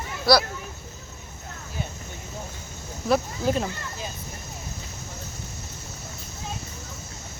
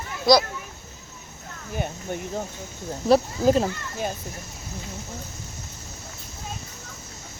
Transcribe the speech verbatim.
Look. Yeah, but you don't talk to them. Look, look at them. Yeah, see them.